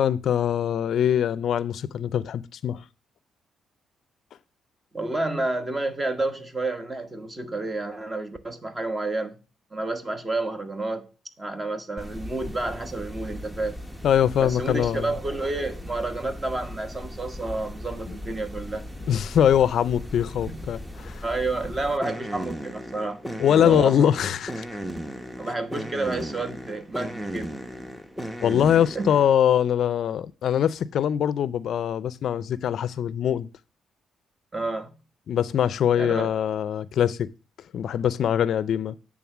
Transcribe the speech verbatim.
انت ايه انواع الموسيقى اللي انت بتحب تسمعها؟ والله أنا دماغي فيها دوشة شوية من ناحية الموسيقى دي، يعني أنا مش بسمع حاجة معينة. أنا بسمع شوية مهرجانات، أنا مثلا المود بقى على حسب المود، أنت فاهم. ايوه بس فاهمك مود انا. الشباب كله إيه مهرجانات طبعا، عصام صاصة مظبط الدنيا كلها. ايوه حمو الطيخة وبتاع. أيوة، لا ما بحبش حمو الطيخة الصراحة. ولا انا والله. ما بحبوش كده، بحس واد بنك كده. والله يا اسطى، انا لا... انا نفس الكلام برضو، ببقى بسمع مزيكا على حسب المود. اه. بسمع شوية يعني كلاسيك، بحب اسمع اغاني قديمة.